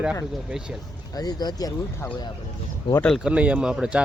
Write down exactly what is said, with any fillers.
રાખજો સ્પેશિયલ હજી તો અત્યારે ઉઠા હોય આપણે હોટલ કનૈયામાં આપણે ચા